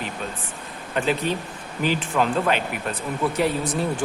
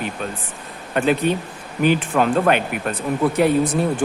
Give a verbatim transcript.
peoples, मतलब कि meet from the white peoples, उनको क्या यूज़ नहीं, जो